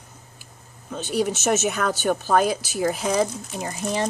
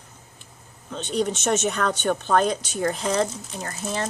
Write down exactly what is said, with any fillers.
It even shows you how to apply it to your head and your hand.